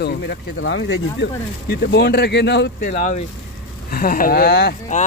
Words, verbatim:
में रख के चलावे किते बोंड रखे ना उत्ते लावे।